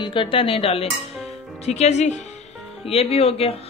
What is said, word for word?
दिल करता है नहीं डालें। ठीक है जी, ये भी हो गया।